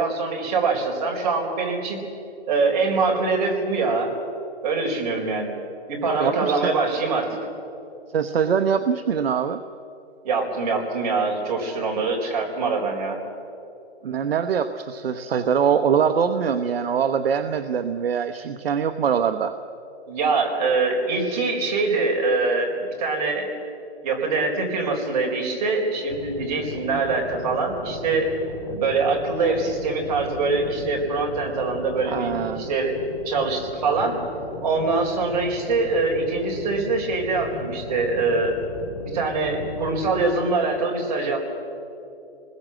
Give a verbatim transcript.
sonra işe başlasam şu an benim için e, en makul hedef bu ya. Öyle düşünüyorum yani. Bir param kazanmaya başlayayım artık. Sen stajlar yapmış mıydın abi? Yaptım yaptım ya. Coştur onları çıkarttım aradan ya. Nerede yapmıştın stajları? O oralarda olmuyor mu yani? Oralarda beğenmediler mi veya iş imkanı yok mu oralarda? Ya e, ilki şeydi e, bir tane yapı denetim firmasındaydı işte. Şimdi diyeceksin ne alaka falan. İşte böyle akıllı ev sistemi tarzı böyle işte frontend alanında böyle bir işte çalıştık falan. Ondan sonra işte e, ikinci stajı da şeyde yaptım işte e, bir tane kurumsal yazılımla alakalı bir staj yaptım.